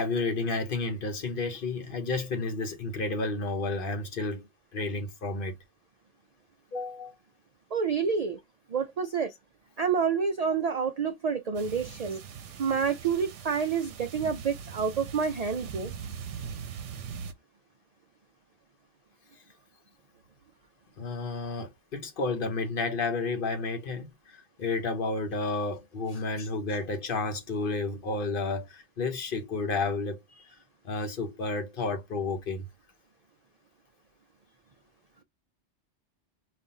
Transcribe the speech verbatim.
Have you reading anything interesting lately? I just finished this incredible novel. I am still reeling from it. Oh, really? What was it? I'm always on the outlook for recommendation. My to read pile is getting a bit out of my hand though. Uh, it's called The Midnight Library by Mayte. It's about a woman who get a chance to live all the lives she could have lived. Uh, super thought provoking.